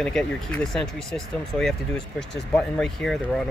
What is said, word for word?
Going to get your keyless entry system. So all you have to do is push this button right here. They're on